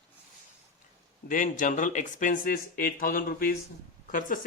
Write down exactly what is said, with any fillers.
Then general expenses eight thousand rupees. खर्च